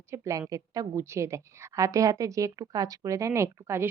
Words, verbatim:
হচ্ছে ব্ল্যাঙ্কেট টা গুছিয়ে দেয়। হাতে, হাতে যে একটু কাজ করে দেয় না, একটু কাজে